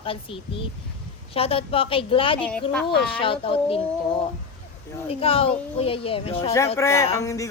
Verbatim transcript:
City. Shoutout po kay Glady Cruz. Shoutout din po. Ikaw, Kuya Yeme, shoutout ka. Siyempre, ang hindi